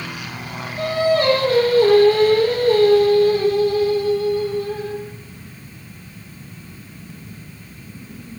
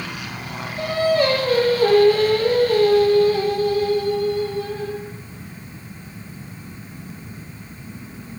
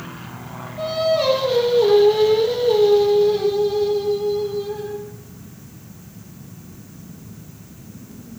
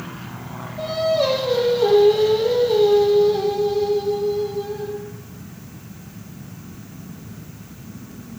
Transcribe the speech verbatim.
(no speech)